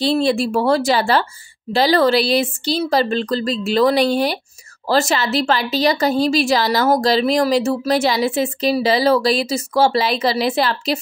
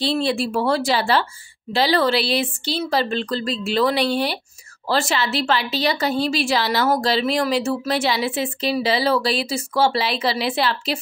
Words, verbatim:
skin यदि बहुत ज़्यादा डल हो रही है, स्किन पर बिल्कुल भी ग्लो नहीं है और शादी पार्टी या कहीं भी जाना हो, गर्मियों में धूप में जाने से स्किन डल हो गई है, तो इसको अप्लाई करने से आपके